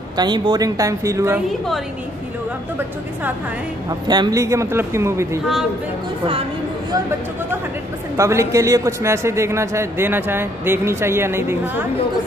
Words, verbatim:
कहीं boring time feel हुआ? कहीं बोरिंग नहीं फील होगा, हम तो बच्चों के साथ आए हैं। हाँ, फैमिली के मतलब की मूवी थी? हाँ बिल्कुल फैमिली मूवी, और बच्चों को तो हंड्रेड परसेंट। पब्लिक के लिए कुछ मैसेज देखना चाहे देना चाहे देखनी चाहिए या नहीं देखनी चाहिए?